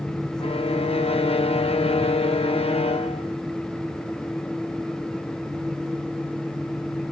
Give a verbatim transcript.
(no speech)